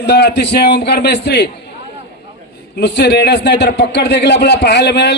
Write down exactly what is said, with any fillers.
अतिशय ओमकार मैत्री नुसते रेडच नाही तर पकड देखील आपल्याला पाहायला मिळाली।